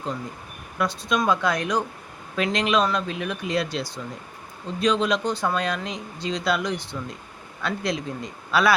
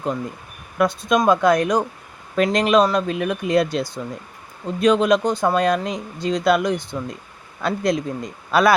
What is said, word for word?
కొంది. ప్రస్తుతం బకాయిలు, పెండింగ్లో ఉన్న బిల్లులు క్లియర్ చేస్తుంది. ఉద్యోగులకు సమయాన్ని, జీవితాలు ఇస్తుంది అని తెలిపింది. అలా